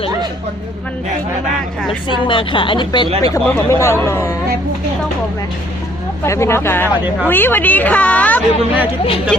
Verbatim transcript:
มันซิ่งมากค่ะมันซิ่งมากค่ะอันนี้เป็นเป็นขโมยของแม่นางมาแต่ผู้แก่ต้องผมไหมแล้วพี่น้องคะอุ้ยสวัสดีครับคุณแม่คิดถึง